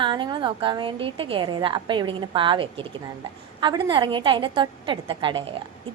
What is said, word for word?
സാധനങ്ങൾ നോക്കാൻ വേണ്ടിയിട്ട് കയറിയതാണ്. അപ്പോൾ ഇവിടെ ഇങ്ങനെ പാവയൊക്കെ ഇരിക്കുന്നുണ്ട്. അവിടെ നിന്ന് ഇറങ്ങിയിട്ട് അതിൻ്റെ തൊട്ടടുത്ത കടയാണ്.